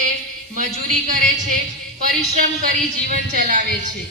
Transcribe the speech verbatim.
મજૂરી કરે છે, પરિશ્રમ કરી જીવન ચલાવે છે।